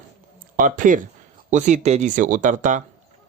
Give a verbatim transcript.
और फिर उसी तेज़ी से उतरता।